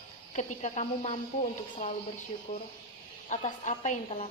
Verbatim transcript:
ketika kamu mampu untuk selalu bersyukur atas apa yang telah